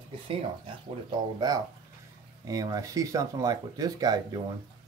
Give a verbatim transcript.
casino. That's what it's all about. And when I see something like what this guy's doing,